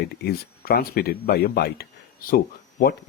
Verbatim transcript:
is transmitted by a byte. So what